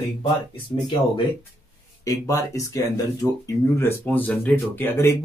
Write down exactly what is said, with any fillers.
तो एक बार इसमें क्या हो गए, एक बार इसके अंदर जो इम्यून रेस्पॉन्स जनरेट होके अगर एक